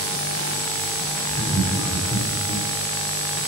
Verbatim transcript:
(no speech)